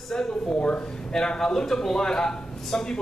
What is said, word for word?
Said before, and I, I looked up online, I, some people